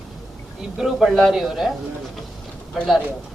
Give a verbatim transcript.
ಇಬ್ರು ಬಳ್ಳಾರಿ ಅವರೇ ಬಳ್ಳಾರಿ ಅವರು